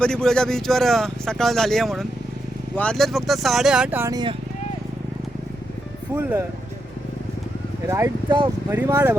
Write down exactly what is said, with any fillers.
गणपतीपुळेच्या बीचवर सकाळ झाली आहे म्हणून. वाजलेत फक्त साडेआठ आणि फुल राईडचा भरीमार आहे.